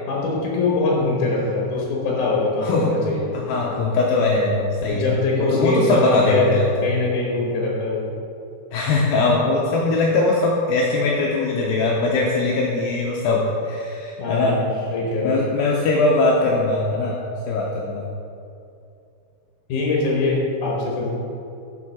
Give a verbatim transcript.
हाँ, तो क्योंकि वो बहुत घूमते रहता है तो उसको पता होगा कहाँ घूमना चाहिए। हाँ, घूमता तो है, सही है। जब देखो तो वो उसकी तो सब पता समातें रहता है। कहीं ना कहीं घूमते रहता है वो। हाँ, वो सब मुझे लगता है वो सब एस्टिमेट करके मुझे दे देगा, बजट से लेकर ये वो सब, है ना। हाँ सही कह रहे मैं हो। मैं उससे एक बार बात करूंगा, है ना, उससे बात करूंगा। ठीक है चलिए, आपसे फिर